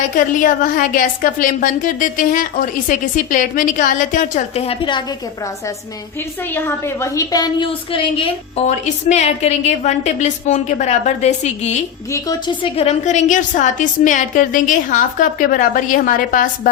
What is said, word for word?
Fry कर लिया हुआ है, गैस का फ्लेम बंद कर देते हैं और इसे किसी प्लेट में निकाल लेते हैं और चलते हैं फिर आगे के प्रोसेस में। फिर से यहाँ पे वही पैन यूज करेंगे और इसमें ऐड करेंगे वन टेबल स्पून के बराबर देसी घी। घी को अच्छे से गर्म करेंगे और साथ ही इसमें ऐड कर देंगे हाफ कप के बराबर, ये हमारे पास